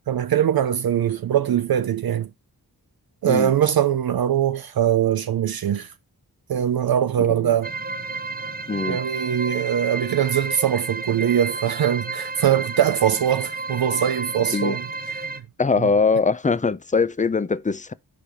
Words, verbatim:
أنا هكلمك عن الخبرات اللي فاتت يعني. آه امم. مثلا أروح آه شرم الشيخ، آه أروح الغردقة. امم. يعني آه قبل كده نزلت سمر في الكلية ف... فكنت قاعد في أسوان وبصيف في تيجي. أسوان. اه تصيف ايه ده؟ انت بتس